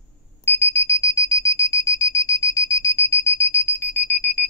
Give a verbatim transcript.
(no speech)